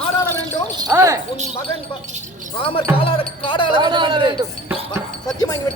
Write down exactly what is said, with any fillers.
ஆடாட வேண்டும் உன் மகன் ராமர் காலாட காடாட வேண்டும் சத்தியமாகி